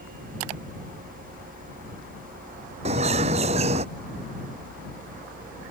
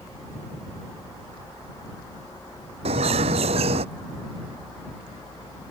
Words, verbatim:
(no speech)